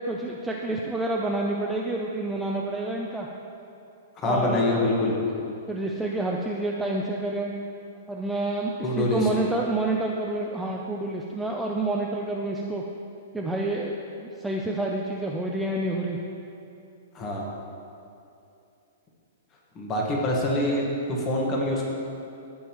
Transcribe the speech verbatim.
कुछ चेकलिस्ट वगैरह बनानी पड़ेगी, रूटीन बनाना पड़ेगा इनका। हाँ बनाइए बिल्कुल, फिर जिससे कि हर चीज़ ये टाइम से करें और मैं इसी को मॉनिटर मॉनिटर करूँ। हाँ टू डू लिस्ट में, और मॉनिटर करूँ इसको कि भाई सही से सारी चीज़ें हो रही हैं या नहीं हो रही। हाँ बाकी पर्सनली तो फ़ोन कम यूज़